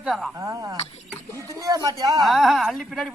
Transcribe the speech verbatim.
இதுலயே மாட்டியா அள்ளி பின்னாடி